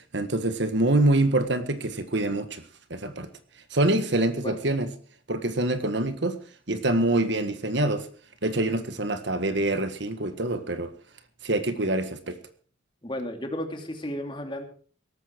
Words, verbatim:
Entonces es muy, muy importante que se cuide mucho esa parte. Son excelentes opciones porque son económicos y están muy bien diseñados. De hecho, hay unos que son hasta D D R cinco y todo, pero sí hay que cuidar ese aspecto. Bueno, yo creo que sí seguiremos hablando